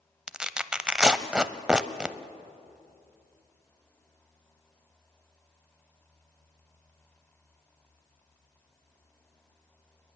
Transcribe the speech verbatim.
(no speech)